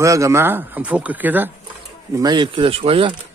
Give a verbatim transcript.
يا جماعه هنفك كده، نميل كده شويه.